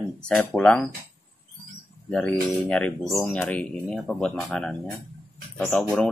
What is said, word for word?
Saya pulang dari nyari burung, nyari ini apa buat makanannya. Tahu-tahu burung